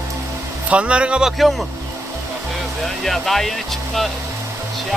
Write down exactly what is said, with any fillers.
Fanlarına bakıyor musun? Bakıyoruz ya. Ya daha yeni çıkma şey